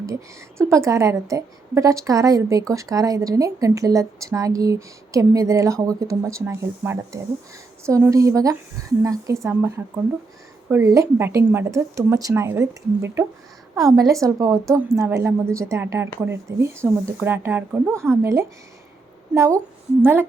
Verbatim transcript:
ಹಾಗೆ ಸ್ವಲ್ಪ ಖಾರ ಇರುತ್ತೆ. ಬಟ್ ಅಷ್ಟು ಖಾರ ಇರಬೇಕು, ಅಷ್ಟು ಖಾರ ಇದ್ರೇ ಗಂಟಲೆಲ್ಲ ಚೆನ್ನಾಗಿ ಕೆಮ್ಮಿದ್ರೆ ಎಲ್ಲ ಹೋಗೋಕ್ಕೆ ತುಂಬ ಚೆನ್ನಾಗಿ ಹೆಲ್ಪ್ ಮಾಡುತ್ತೆ ಅದು. ಸೊ ನೋಡಿ ಇವಾಗ ಅನ್ನಕ್ಕೆ ಸಾಂಬಾರು ಹಾಕ್ಕೊಂಡು ಒಳ್ಳೆ ಬ್ಯಾಟಿಂಗ್ ಮಾಡೋದು ತುಂಬ ಚೆನ್ನಾಗಿದೆ. ತಿಂದ್ಬಿಟ್ಟು ಆಮೇಲೆ ಸ್ವಲ್ಪ ಹೊತ್ತು ನಾವೆಲ್ಲ ಮುದ್ದು ಜೊತೆ ಆಟ ಆಡ್ಕೊಂಡಿರ್ತೀವಿ. ಸೊ ಮುದ್ದು ಕೂಡ ಆಟ ಆಡಿಕೊಂಡು ಆಮೇಲೆ ನಾವು ಮಲಗ್ತೀವಿ.